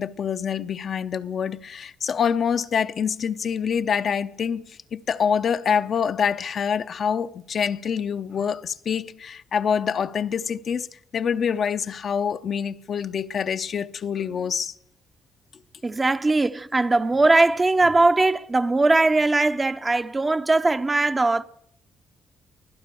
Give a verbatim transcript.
the personal behind the word. So almost that instinctively that I think if the author ever that heard how gentle you were speak about the authenticities, they would be realize how meaningful the courage here truly was. Exactly. And the more I think about it, the more I realize that I don't just admire the